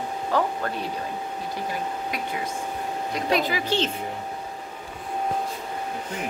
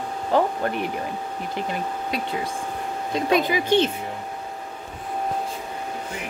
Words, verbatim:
Oh, what are you doing? You're taking pictures. Take a picture of Keith.